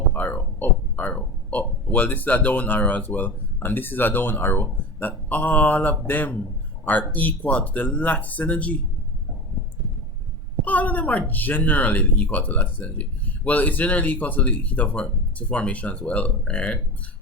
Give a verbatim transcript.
arrow, up arrow, up. Well, this is a down arrow as well, and this is a down arrow. That all of them are equal to the lattice energy. All of them are generally equal to lattice energy. Well, it's generally equal to the heat of to formation as well, right?